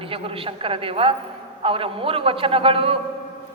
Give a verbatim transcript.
ವಿಜಯಗುರು ಶಂಕರದೇವ ಅವರ ಮೂರು ವಚನಗಳು